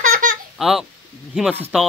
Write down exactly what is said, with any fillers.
Uh, he must have stalled.